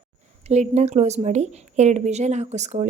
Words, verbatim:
ಲಿಡ್ನ close ಮಾಡಿ ಎರಡು whistle ಹಾಕಿಸ್ಕೊಳ್ಳಿ.